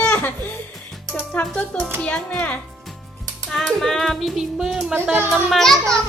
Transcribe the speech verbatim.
จบทำเจ้าตัวเปียกเนี่ยมามามีบิ๊กบึ้มมาเติมน้ำมัน